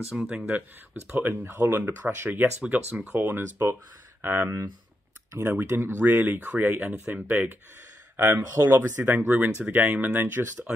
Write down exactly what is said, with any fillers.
something that was putting Hull under pressure. Yes, we got some corners, but, um, you know, we didn't really create anything big. Um, Hull obviously then grew into the game, and then just